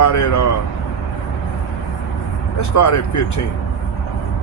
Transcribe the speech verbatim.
Start at, uh, let's start at fifteen.